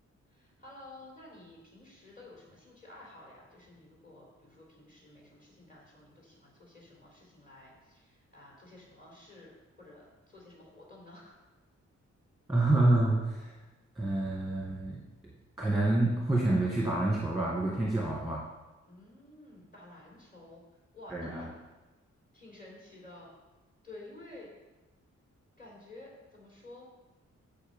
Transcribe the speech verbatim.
Hello，那你平时都有什么兴趣爱好呀？就是你如果比如说平时没什么事情干的时候，你都喜欢做些什么事情来啊、做些什么事或者做些什么活动呢？嗯，可能会选择去打篮球吧，如果天气好的话。嗯，打篮球，哇，对啊，那挺神奇的。对，因为感觉怎么说？